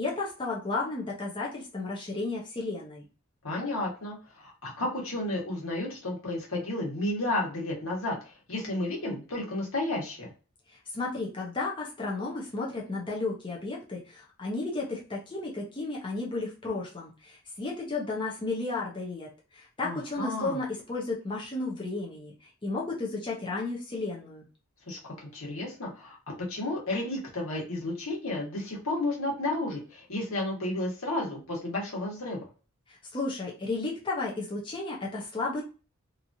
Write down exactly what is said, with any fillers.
И это стало главным доказательством расширения Вселенной. Понятно. А как ученые узнают, что происходило миллиарды лет назад, если мы видим только настоящее? Смотри, когда астрономы смотрят на далекие объекты, они видят их такими, какими они были в прошлом. Свет идет до нас миллиарды лет. Так ученые Ага. словно используют машину времени и могут изучать раннюю Вселенную. Слушай, как интересно. А почему реликтовое излучение до сих пор можно обнаружить, если оно появилось сразу после Большого взрыва? Слушай, реликтовое излучение– это слабый